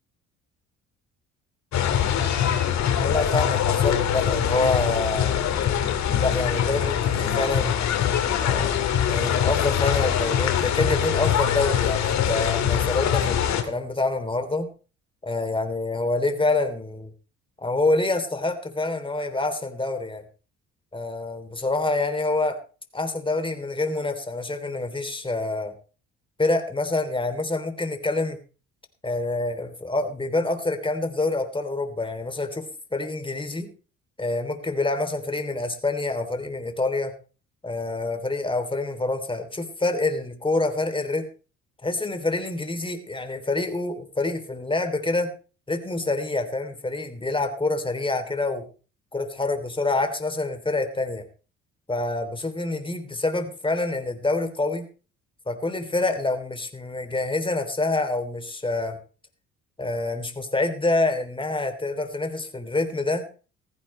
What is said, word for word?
والله كان المفروض البلد هو يعني الدوري كان أفضل دوري الدوري كده كده أفضل دوري يعني أنت لو اتفرجنا في الكلام بتاعنا النهاردة آه يعني هو ليه فعلا أو هو ليه يستحق فعلا إن هو يبقى أحسن دوري يعني. آه بصراحة يعني هو أحسن دوري من غير منافسة. أنا شايف إن مفيش آه فرق مثلا يعني مثلا ممكن نتكلم آه، في- آه، بيبان اكتر الكلام ده في دوري ابطال اوروبا. يعني مثلا تشوف فريق انجليزي آه، ممكن بيلعب مثلا فريق من اسبانيا او فريق من ايطاليا آه، فريق او فريق من فرنسا. تشوف فرق الكوره فرق الريتم. تحس ان الفريق الانجليزي يعني فريقه فريق في اللعب كده رتمه سريع، فاهم؟ فريق بيلعب كوره سريعه كده والكوره بتتحرك بسرعه عكس مثلا الفرق التانيه. فبشوف ان دي بسبب فعلا ان الدوري قوي. فكل الفرق لو مش مجهزة نفسها او مش آه، مش مستعدة انها تقدر تنافس في الريتم ده،